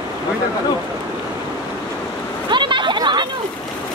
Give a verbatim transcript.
Aduh, masih ada minum.